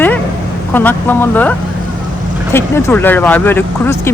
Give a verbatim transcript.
Konaklamalı tekne turları var. Böyle kruz gibi